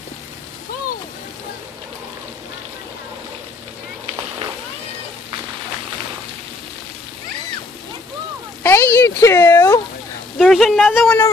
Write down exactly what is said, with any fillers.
Hey, you two. There's another one over